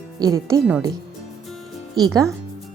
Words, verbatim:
ಈ ರೀತಿ ನೋಡಿ. ಈಗ